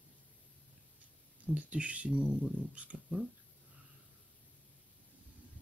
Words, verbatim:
две тысячи седьмого года выпуска аппарат.